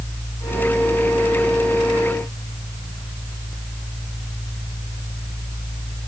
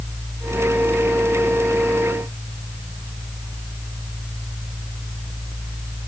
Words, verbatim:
(no speech)